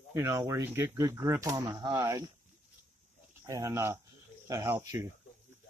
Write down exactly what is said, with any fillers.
you know, where you can get good grip on the hide, and uh, that helps you